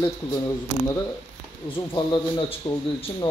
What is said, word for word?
led kullanıyoruz bunlara. Uzun farlar ön açık olduğu için